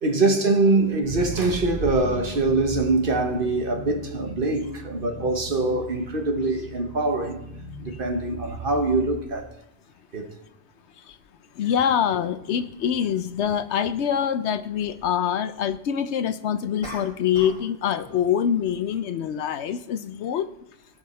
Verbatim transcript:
Existent, existentialism can be a bit bleak, but also incredibly empowering, depending on how you look at it. Yeah, it is the idea that we are ultimately responsible for creating our own meaning in life is both